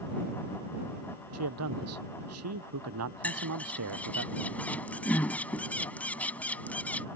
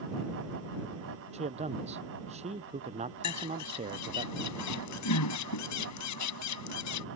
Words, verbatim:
She had done this. She who could not pass him on the stairs without...